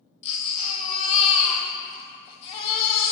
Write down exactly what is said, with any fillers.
(no speech)